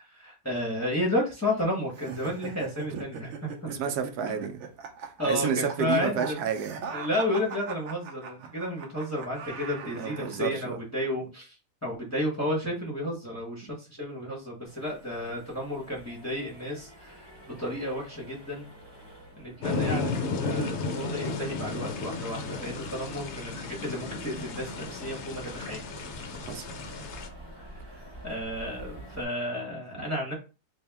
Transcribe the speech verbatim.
آآ هي دلوقتي اسمها تنمر، كان زمان ليها أسامي تانية. اسمها سَف عادي، تحس إن آه، كان السَف دي اسمها ما فيهاش عادي حاجة يعني. لأ بيقول لك: "لأ ده أنا باهزر." أنت كده مش بتهزر معاه، أنت كده ما بتأذيه نفسيًا تهزرش أو بقى. بتضايقه أو بتضايقه، فهو شايف إنه بيهزر أو الشخص شايف إنه بيهزر، بس لأ ده تنمر وكان بيضايق الناس بطريقة وحشة جدًا. نتمنى يعني إن الموضوع ده ينتهي مع الوقت واحدة واحدة، لإن التنمر من الحاجات اللي ممكن تأذي الناس نفسيًا فوق ما تتخيل. حصل. آآ فأنا عن ن